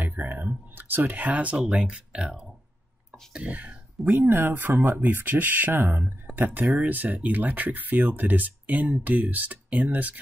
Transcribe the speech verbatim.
diagram, so it has a length L. We know from what we've just shown that there is an electric field that is induced in this